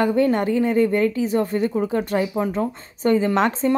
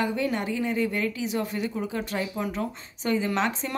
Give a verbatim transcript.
ஆகவே நிறைய நிறைய வெரைட்டிஸ் ஆஃப் இது கொடுக்க ட்ரை பண்ணுறோம். ஸோ இது மேக்ஸிமம்